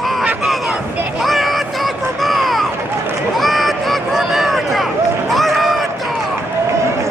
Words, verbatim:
I, mother! I attack Vermont! I attack America! I